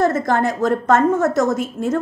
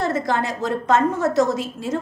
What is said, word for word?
ஒரு பன்முக தொகுதி நிறுவ